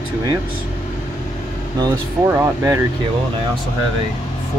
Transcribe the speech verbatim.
two amps. Now this four aught battery cable, and I also have a